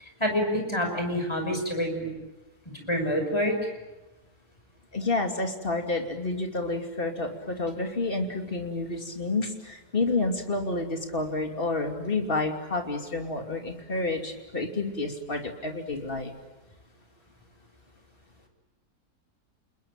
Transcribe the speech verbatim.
Have you picked up any hobbies during remote work? Yes, I started digitally photo- photography and cooking new cuisines. Millions globally discovered or revive hobbies remote work encourage creativity as part of everyday life.